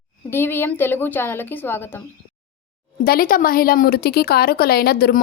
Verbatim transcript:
DVM Telugu ఛానల్కి స్వాగతం. దళిత మహిళ మృతికి కారకులైన దుర్మ